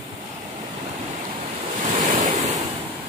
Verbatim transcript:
(no speech)